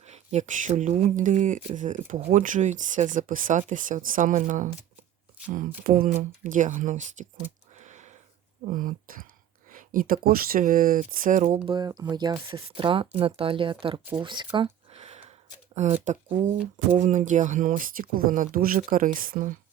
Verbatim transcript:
якщо люди погоджуються записатися от саме на повну діагностику. От. І також це робить моя сестра Наталія Тарковська. Таку повну діагностику, вона дуже корисна.